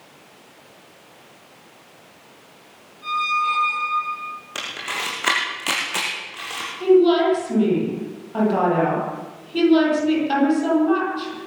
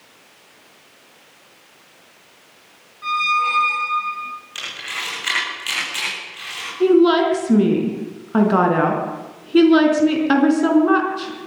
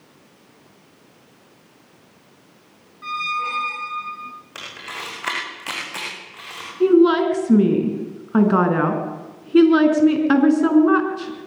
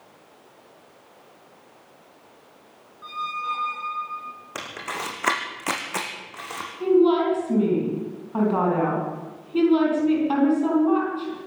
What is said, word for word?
He likes me, I got out. He likes me ever so much.